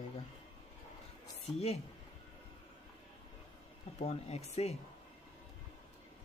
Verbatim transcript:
रहेगा सी ए upon x ए